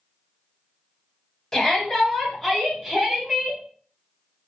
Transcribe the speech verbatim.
ten dollars? Are you kidding me?